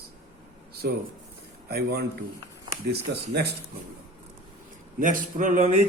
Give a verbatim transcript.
So I want to discuss next problem. Next problem is